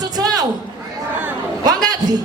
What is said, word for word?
watoto wao wangapi?